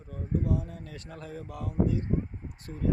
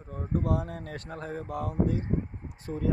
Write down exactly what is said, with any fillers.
Road బాగానే national highway బాగుంది. సూర్య